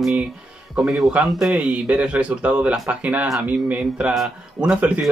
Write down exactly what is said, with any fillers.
mi, con mi dibujante y ver el resultado de las páginas a mí me entra una felicidad